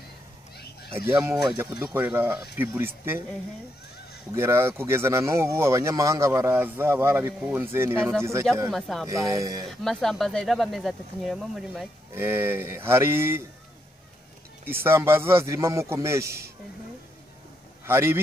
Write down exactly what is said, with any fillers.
ajyamo ajya kudukorera publicité kugera kugeza na n'ubu abanyamahanga baraza barabikunze ni ibintu byiza cyane masambaza rero abameza atatu nyuramo muri make eh hari isambaza zirimo amoko menshi hari